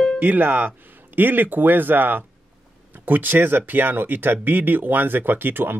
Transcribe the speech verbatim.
ila ili kuweza kucheza piano itabidi uanze kwa kitu